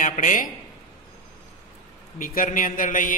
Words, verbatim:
આપણે બીકરની અંદર લઈએ.